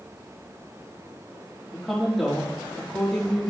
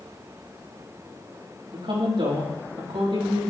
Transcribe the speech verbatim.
The commandant accordingly